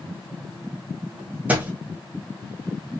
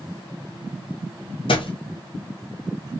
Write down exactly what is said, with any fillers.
(no speech)